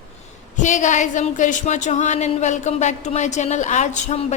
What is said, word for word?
Hey guys, I am Karishma Chauhan and welcome back to my channel. आज हम